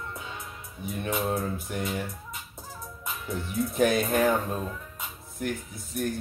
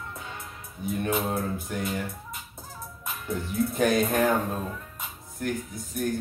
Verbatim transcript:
You know what I'm saying? Because you can't handle sixty-six